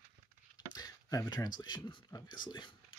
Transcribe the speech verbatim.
I have a translation, obviously.